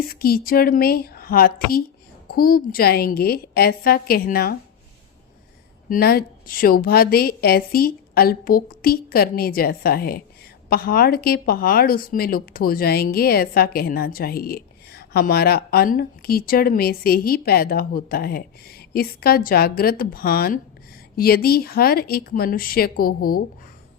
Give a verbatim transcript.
इस कीचड़ में हाथी खूब जाएंगे ऐसा कहना न शोभा दे, ऐसी अल्पोक्ति करने जैसा है। पहाड़ के पहाड़ उसमें लुप्त हो जाएंगे ऐसा कहना चाहिए। हमारा अन्न कीचड़ में से ही पैदा होता है। इसका जागृत भान यदि हर एक मनुष्य को हो